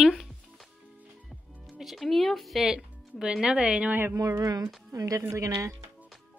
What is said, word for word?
Which, I mean, it'll fit, but now that I know I have more room, I'm definitely gonna